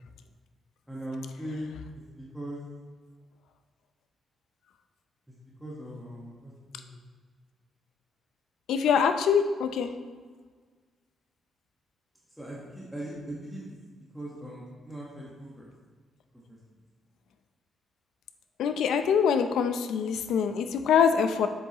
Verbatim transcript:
And I would say it's because it's because of um what's the name again? If you're actually okay, So I believe I, I believe it's because um no actually go first. Go first please. okay, I think when it comes to listening, it requires effort.